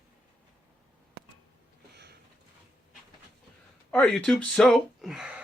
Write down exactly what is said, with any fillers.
All right, YouTube, so